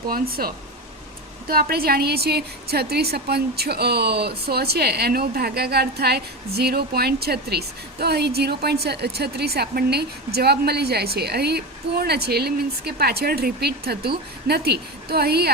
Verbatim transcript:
કોણ સો તો આપણે જાણીએ છીએ છત્રીસ અપન સો છે એનો ભાગાકાર થાય ઝીરો પોઈન્ટ છત્રીસ તો અહીં ઝીરો પોઈન્ટ છત્રીસ આપણને જવાબ મળી જાય છે અહીં પૂર્ણ છે એટલે મીન્સ કે પાછળ રિપીટ થતું નથી તો અહીં